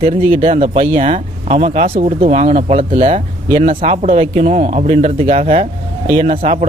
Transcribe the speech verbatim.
தெரிஞ்சுக்கிட்டு அந்த பையன் அவன் காசு கொடுத்து வாங்கின பழத்தில் என்னை சாப்பிட வைக்கணும் அப்படின்றதுக்காக என்னை சாப்பிட